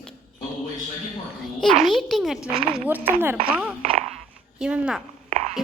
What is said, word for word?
ஏய் மீட்டிங் இடத்துல வந்து ஒருத்தன் தான் இருப்பான், இவன் தான்.